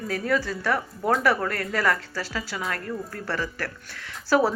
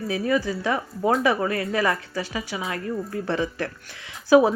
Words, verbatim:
ನೆನೆಯೋದ್ರಿಂದ ಬೋಂಡಗಳು ಎಣ್ಣೆಲಿ ಹಾಕಿದ ತಕ್ಷಣ ಚೆನ್ನಾಗಿ ಉಬ್ಬಿ ಬರುತ್ತೆ. ಸೊ